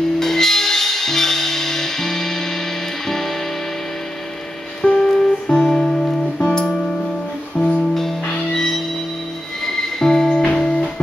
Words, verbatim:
(no speech)